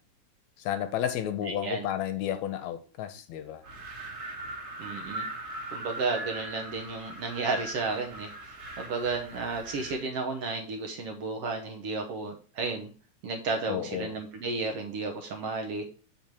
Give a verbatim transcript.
Sana pala sinubukan ko Ayan. para hindi ako na-outcast, 'di ba? Mm. Kumbaga gano'n lang din yung nangyari sa'kin, eh. Kumbaga nagsisi din ako na hindi ko sinubukan, hindi ako ayun, nagtatawag sila Oo. ng player, hindi ako sumali.